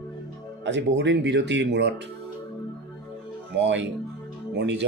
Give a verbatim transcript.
আজি বহুদিন বিৰতিৰ মূৰত মই মোৰ নিজৰ